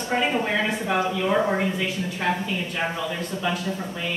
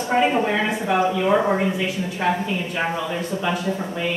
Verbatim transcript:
Spreading awareness about your organization and trafficking in general, there's a bunch of different ways.